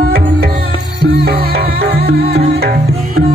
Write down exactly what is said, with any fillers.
(no speech)